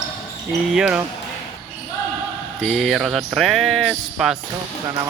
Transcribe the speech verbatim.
Iyon o. Tiro sa tres. Pasok na naman.